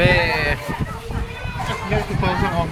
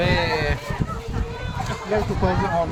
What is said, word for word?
네.